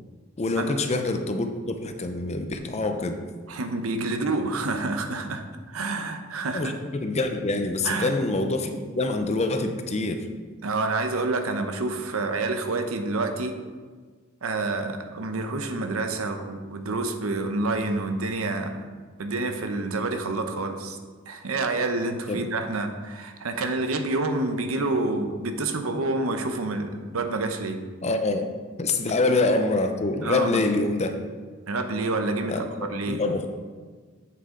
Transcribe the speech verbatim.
ولو ما كانش بيحضر الطابور الصبح كان بيتعاقب. بيجلدوه. مش فكرة الجهل يعني، بس كان الموضوع فيه قدام عن دلوقتي بكتير. هو انا عايز اقول لك، انا بشوف عيال اخواتي دلوقتي آه ما بيروحوش المدرسة، والدروس اونلاين، والدنيا الدنيا في الزبادي خلاط خالص. ايه يا عيال اللي انتوا فيه ده؟ احنا احنا كان الغيب يوم بيجيله بيتصلوا بابوه وامه يشوفوا من الواد ما جاش ليه. اه اه، بس بالعمل يا امر على طول، غاب اه ليه والله. اليوم ده؟ غاب ليه ولا جه لا، متأخر ليه؟